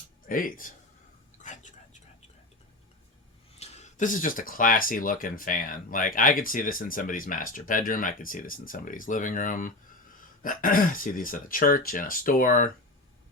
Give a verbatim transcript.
Eight. Grunge, grunge, grunge, grunge, grunge. This is just a classy looking fan. Like, I could see this in somebody's master bedroom. I could see this in somebody's living room. See these at a church, in a store.